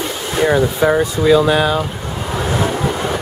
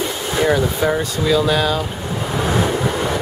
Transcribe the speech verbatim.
Here on the Ferris wheel now.